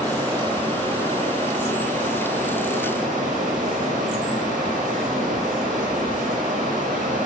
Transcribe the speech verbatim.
(no speech)